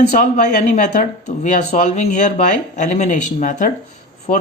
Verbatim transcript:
Solve by any method. So we are solving here by elimination method.